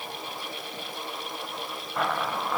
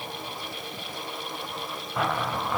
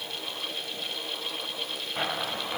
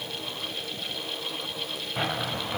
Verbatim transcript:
(no speech)